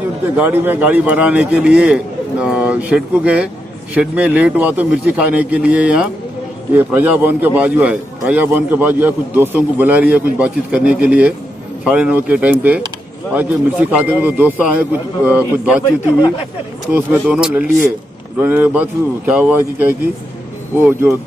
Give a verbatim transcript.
उनके गाड़ी में गाड़ी बनाने के लिए शेड को गए, शेड में लेट हुआ तो मिर्ची खाने के लिए यहाँ ये प्रजा भवन के बाजू है, प्रजा भवन के बाजू है, कुछ दोस्तों को बुला लिया कुछ बातचीत करने के लिए साढ़े नौ के टाइम पे। आके मिर्ची खाते हुए तो दोस्त आए, कुछ आ, कुछ बातचीत हुई तो उसमें दोनों लड़ लिए। लड़ने के बाद क्या हुआ कि क्या की वो जो